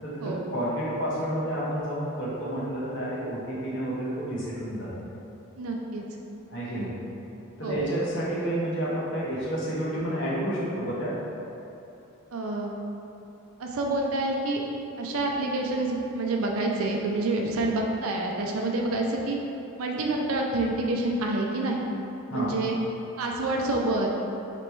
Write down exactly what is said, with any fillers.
तर तिथं हो. फॉरगेट पासवर्डमध्ये आपण जाऊन करतो म्हटलं तर डायरेक्ट ओ-टी-पीने वगैरे तो रिसेट होऊन जातो. नक्कीच. आहे की नाही? तर हो. याच्यासाठी काही म्हणजे आपण काही एक्स्ट्रा सिक्युरिटी पण ॲड करू शकतो का त्यात? अ, असं बोलता येईल, की अशा ॲप्लिकेशन्स म्हणजे बघायचे, तुम्ही जी वेबसाईट बघताय त्याच्यामध्ये बघायचं, की मल्टी फॅक्टर ऑथेंटिकेशन आहे की नाही? हां. म्हणजे पासवर्डसोबत